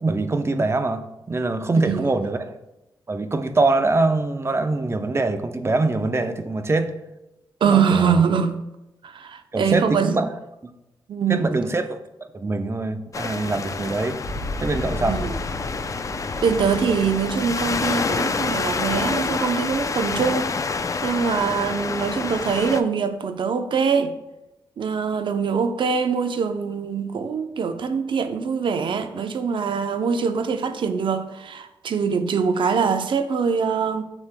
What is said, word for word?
Bởi vì công ty bé mà, nên là không thể không ổn được ấy. Bởi vì công ty to nó đã nó đã nhiều vấn đề, công ty bé mà nhiều vấn đề thì cũng mà chết. Ờ. Mà kiểu kiểu Ê, sếp không thì có. cũng bận, Ừ. sếp bận đường sếp bận được mình thôi, nên là làm việc từ đấy. Thế bên cậu sao? Bên tớ thì nói chung là công ty cũng không phải là bé, công ty cũng tầm trung. Nhưng mà nói chung tớ thấy đồng nghiệp của tớ ok. Ờ, đồng nghiệp ok, môi trường cũng kiểu thân thiện, vui vẻ. Nói chung là môi trường có thể phát triển được. Trừ điểm trừ một cái là sếp hơi ờ,